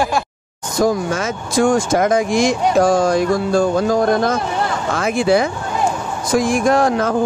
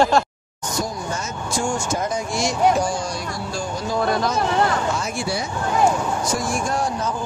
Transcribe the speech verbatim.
So match start ಆಗಿ ಈಗೊಂದು one hour ಏನೋ ಆಗಿದೆ. ಸೊ ಈಗ ನಾವು